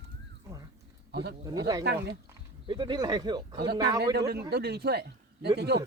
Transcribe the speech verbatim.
เอาตัวนี้ไหลตั้งนี่ตัวนี้ไหลคือคือน้ำไว้ดึงต้องดึงช่วยเดี๋ยวจะโยก